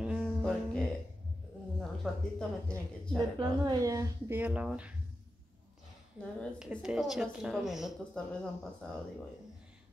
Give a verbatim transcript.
Mm. Porque un ratito me tiene que echar. De plano ella vio la hora. No, que te echa cinco minutos tal vez han pasado, digo yo.